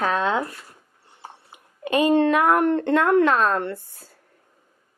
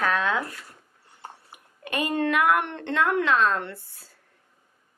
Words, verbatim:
have a nom nom noms.